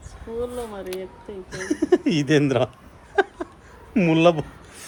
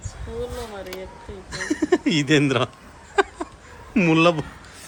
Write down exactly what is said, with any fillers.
ఇదేంద్రా ముళ్ళ